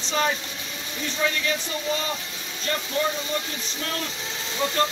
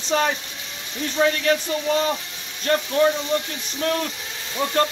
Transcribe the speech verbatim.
Side, he's right against the wall. Jeff Gordon looking smooth. Look up.